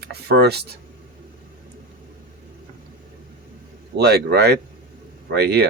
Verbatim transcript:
first leg, right? Right here.